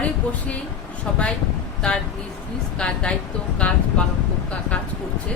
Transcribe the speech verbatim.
বসেই সবাই তার নিজ নিজ কাজ দায়িত্ব কাজ পালন কাজ করছে।